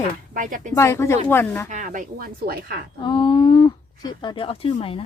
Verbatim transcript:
ใบจะเป็นใบเขาจะอ้วนนะค่ะใบอ้วนสวยค่ะอ๋อชื่อเดี๋ยวเอาชื่อใหม่นะ